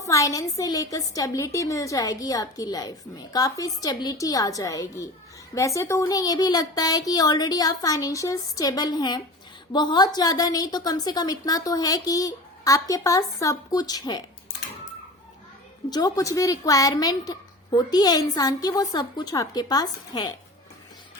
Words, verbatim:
Finance से लेकर stability मिल जाएगी आपकी लाइफ में, काफी स्टेबिलिटी आ जाएगी। वैसे तो उन्हें ये भी लगता है कि ऑलरेडी आप फाइनेंशियल स्टेबल हैं, बहुत ज्यादा नहीं तो कम से कम इतना तो है कि आपके पास सब कुछ है, जो कुछ भी रिक्वायरमेंट होती है इंसान की वो सब कुछ आपके पास है।